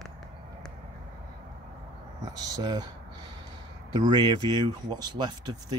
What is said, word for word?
That's uh, the rear view, what's left of the